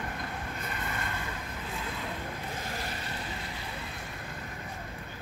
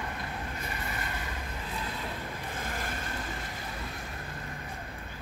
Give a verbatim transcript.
(no speech)